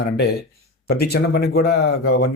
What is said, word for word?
అంటే ప్రతి చిన్న పనికి కూడా వన్